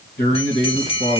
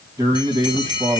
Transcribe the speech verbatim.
During the days which followed,